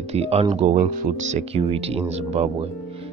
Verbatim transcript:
the ongoing food security in Zimbabwe.